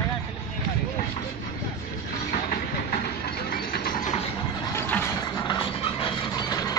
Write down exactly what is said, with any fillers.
(no speech)